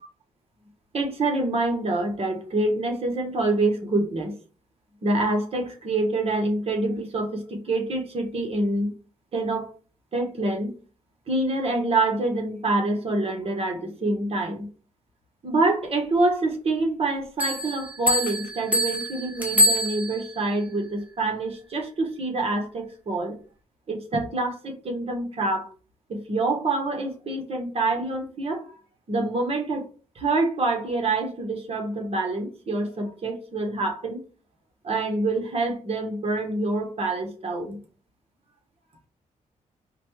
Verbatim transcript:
It's a reminder that greatness isn't always goodness. The Aztecs created an incredibly sophisticated city in Tenochtitlan, cleaner and larger than Paris or London at the same time. But it was sustained by a cycle of violence that eventually made their neighbors side with the Spanish just to see the Aztecs fall. It's the classic kingdom trap. If your power is based entirely on fear, the moment a third party arrives to disrupt the balance, your subjects will happen and will help them burn your palace down.